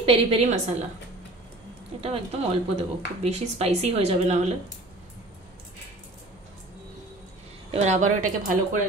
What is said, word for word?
Peri peri মশলা, এটাও একদম অল্প দেবো, খুব বেশি স্পাইসি হয়ে যাবে না হলে। এবার আবারও এটাকে ভালো করে